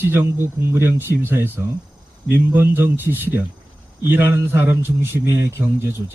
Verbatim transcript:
정부 국무령 취임사에서 민본 정치 실현, 일하는 사람 중심의 경제 조직,